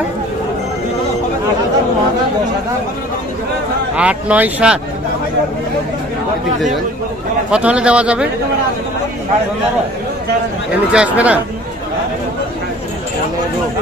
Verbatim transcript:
আট নয় সাত কত হলে দেওয়া যাবে? এর নিচে আসবে না?